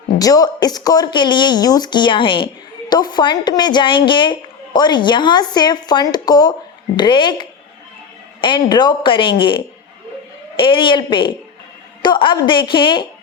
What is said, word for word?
जो स्कोर के लिए यूज़ किया है। तो फॉन्ट में जाएंगे और यहाँ से फॉन्ट को ड्रैग एंड ड्रॉप करेंगे एरियल पे। तो अब देखें